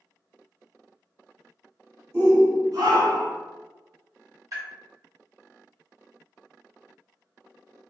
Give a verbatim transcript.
(no speech)